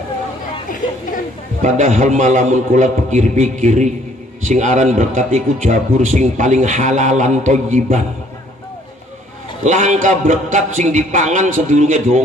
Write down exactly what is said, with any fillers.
Padahal malamun kula pikir-pikiri sing aran berkat iku jabur sing paling halalan thayyiban. Langka berkat sing dipangan sedurunge